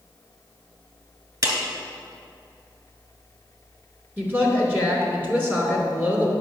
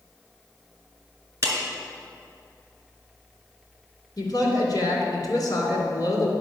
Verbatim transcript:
He plugged a jack into a socket below the